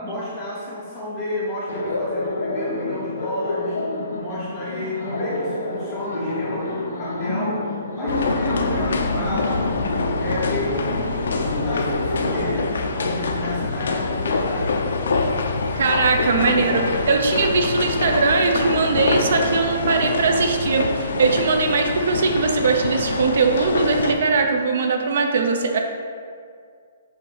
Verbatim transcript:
Mostra a ascensão dele, mostra ele fazendo o primeiro milhão de dólares, mostra ele como é que isso funciona, o esquema todo do cartel. Aí começa para é, ele Caraca, maneiro. Eu tinha visto no Instagram, eu te mandei, só que eu não parei pra assistir. Eu te mandei mais porque eu sei que você gosta desses conteúdos, eu falei, caraca, eu vou mandar pro Matheus.